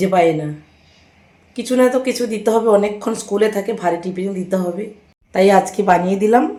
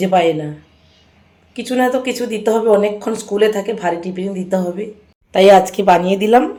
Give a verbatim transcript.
যে পায় না, কিছু না তো কিছু দিতে হবে, অনেকক্ষণ স্কুলে থাকে, ভারী টিফিন দিতে হবে, তাই আজকে বানিয়ে দিলাম।